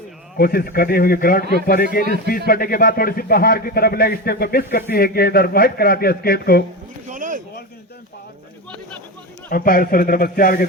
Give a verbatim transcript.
कोशिश करनी होगी ग्राउंड के ऊपर। गेंद इस बीच पड़ने के बाद थोड़ी सी बाहर की तरफ लेग स्टेप को मिस करती है गेंद और वाइड कराती है इस गेंद को। अंपायर सुरेंद्र मस्याल के